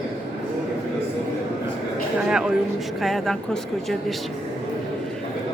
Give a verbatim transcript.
Kaya oyulmuş, kayadan koskoca bir